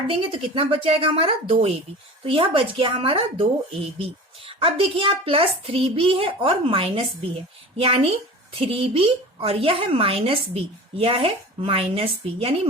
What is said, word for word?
देंगे तो कितना बच जाएगा हमारा दो ए बी। तो यह बच गया हमारा दो ए बी। अब देखिए यहाँ प्लस थ्री बी है और माइनस बी है, यानी थ्री बी और यह है माइनस बी, यह है माइनस बी, यानी